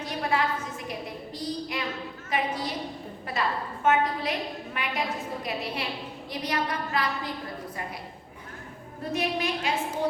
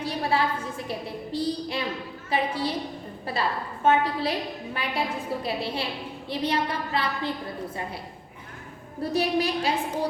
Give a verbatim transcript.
कड़कीय पदार्थ जिसे कहते हैं पीएम, कड़कीय पदार्थ। पार्टिकुलेट मैटर जिसको कहते हैं, ये भी आपका प्राथमिक प्रदूषण है। द्वितीयक में एस ओ